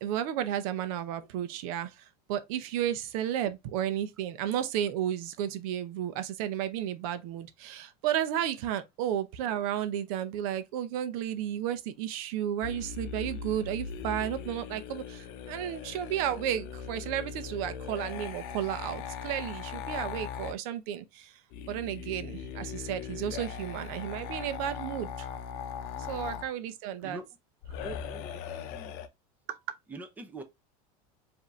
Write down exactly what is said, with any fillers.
Well, everybody has their manner of approach, yeah. But if you're a celeb or anything, I'm not saying oh it's going to be a rule. As I said, it might be in a bad mood. But that's how you can oh play around it and be like, oh young lady, where's the issue? Where are you sleeping? Are you good? Are you fine? Hope you're not like come and she'll be awake for a celebrity to like call her name or call her out. Clearly, she'll be awake or something. But then again, as you said, he's also human and he might be in a bad mood. So I can't really say on You that. know, you know, if it was